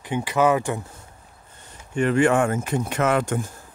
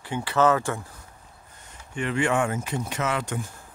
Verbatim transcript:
Kincardine. Here we are in Kincardine.